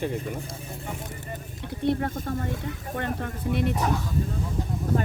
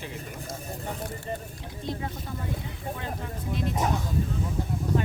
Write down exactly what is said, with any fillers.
একটা ক্লিপ রাখো তো আমার, এটা পরে আমি তোমার কাছে নিয়ে নিচ্ছি।